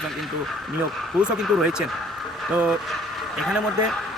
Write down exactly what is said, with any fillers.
কিন্তু নিয়োগ পুরুষও কিন্তু রয়েছেন। তো এখানের মধ্যে